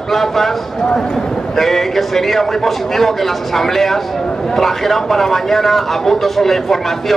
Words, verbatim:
Plazas, eh, que sería muy positivo que las asambleas trajeran para maña a punto sobre la información.